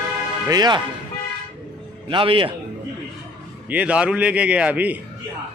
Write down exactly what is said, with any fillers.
भैया ना भैया, ये दारू लेके गया अभी।